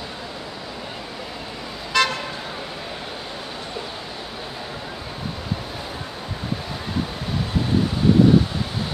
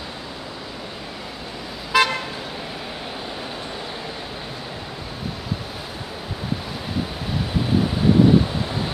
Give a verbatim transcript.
(no speech)